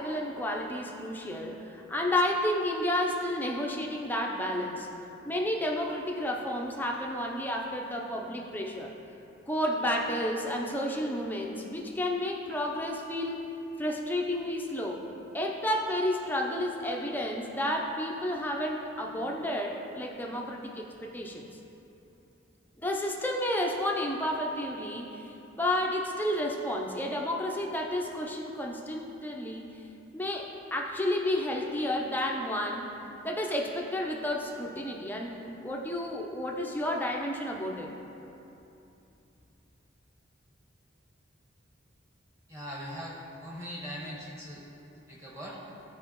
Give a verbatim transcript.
and quality is crucial, and I think India is still negotiating that balance. Many democratic reforms happen only after the public pressure, court battles and social movements, which can make progress feel frustratingly slow. Yet that very struggle is evidence that people haven't abandoned like democratic expectations. The system may respond imperfectly, but it still responds. A democracy that is questioned constantly may actually be healthier than one that is expected without scrutiny. And what you what is your dimension about it? Yeah, we have so many dimensions to speak about.